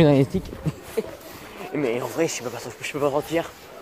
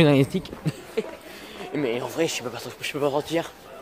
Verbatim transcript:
énergétique. Mais en vrai, je peux pas, je peux pas mentir.